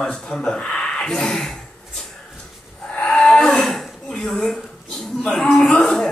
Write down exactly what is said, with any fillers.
탄다. 우리 형은 힘만